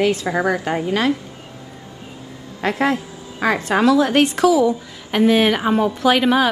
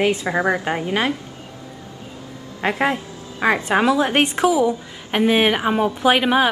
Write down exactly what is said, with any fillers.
these for her birthday, you know? Okay. Alright, so I'm going to let these cool, and then I'm going to plate them up.